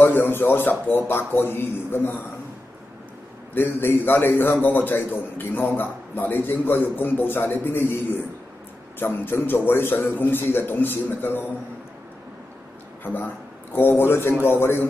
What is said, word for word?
我養咗十個八個議員噶嘛，你你而家你香港個制度唔健康㗎，嗱你應該要公佈晒你邊啲議員就唔準做嗰啲上市公司嘅董事咪得咯，係嘛？個個都整過嗰啲咁。